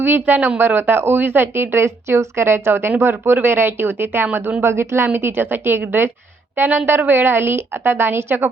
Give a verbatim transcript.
ओवीचा number होता. ओवीसाठी dress choose करायचा होता आणि भरपूर व्हेरायटी होती. त्यामधून बघितलं आम्ही तिच्यासाठी एक ड्रेस. त्यानंतर वेळ आली आता दानिशच्या